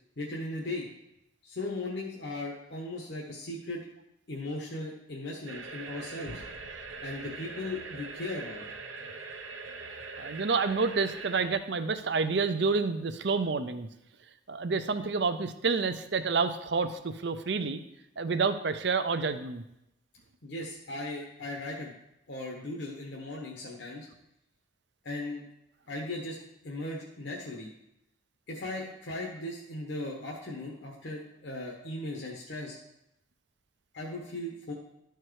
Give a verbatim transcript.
later in the day. So mornings are almost like a secret emotional investment in ourselves and the people we care about. Uh, you know, I've noticed that I get my best ideas during the slow mornings. Uh, there's something about the stillness that allows thoughts to flow freely uh, without pressure or judgment. Yes, I, I write a, or doodle in the morning sometimes, and ideas just emerge naturally. If I tried this in the afternoon after uh, emails and stress, I would feel focused.